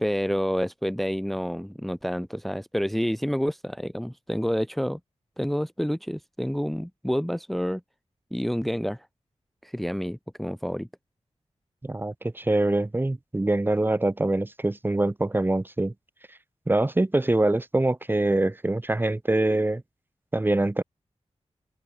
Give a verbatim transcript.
pero después de ahí no, no tanto, ¿sabes? Pero sí, sí me gusta, digamos. Tengo, de hecho, tengo dos peluches. Tengo un Bulbasaur y un Gengar, que sería mi Pokémon favorito. Ah, qué chévere. Uy, Gengar, la verdad, también es que es un buen Pokémon, sí. No, sí, pues igual es como que sí, mucha gente también ha entrado